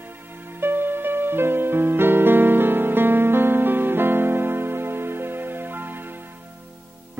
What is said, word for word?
(no speech)